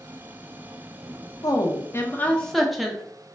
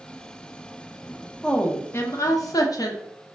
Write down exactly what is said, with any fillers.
Oh, am I such an